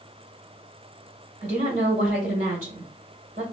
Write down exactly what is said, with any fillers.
I do not know what I could imagine. Let